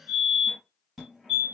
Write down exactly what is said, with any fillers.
(no speech)